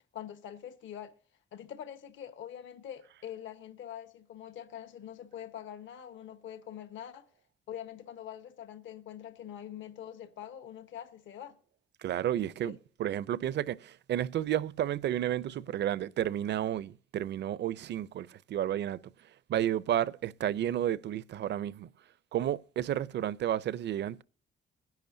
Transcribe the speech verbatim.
cuando está el festival. ¿A ti te parece que obviamente eh, la gente va a decir como ya acá no se, no se puede pagar nada, uno no puede comer nada? Obviamente cuando va al restaurante encuentra que no hay métodos de pago, ¿uno qué hace? Se va, Claro, y es que, ¿sí? por ejemplo, piensa que en estos días justamente hay un evento súper grande. Termina hoy, terminó hoy cinco el Festival Vallenato. Valledupar está lleno de turistas ahora mismo. ¿Cómo ese restaurante va a ser si llegan